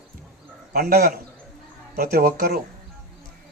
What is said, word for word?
పండగను ప్రతి ఒక్కరూ